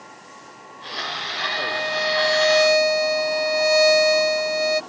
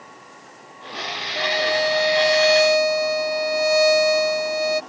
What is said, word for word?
(no speech)